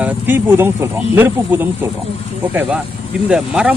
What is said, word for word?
தீ பூதம் சொல்றோம், நெருப்பு பூதம் சொல்றோம். ஓகேவா? இந்த மரம்